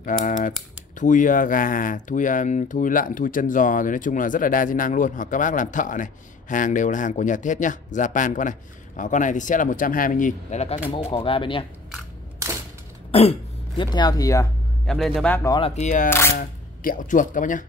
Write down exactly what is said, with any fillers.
à, thui gà, thui thui lợn, thui chân giò, rồi nói chung là rất là đa di năng luôn. Hoặc các bác làm thợ này, hàng đều là hàng của Nhật hết nhá, Japan con này. Đó, con này thì sẽ là một trăm hai mươi nghìn. Đấy là các cái mẫu khỏ ga bên em. Tiếp theo thì uh, em lên cho bác đó là cái uh, kẹo chuột các bác nhá.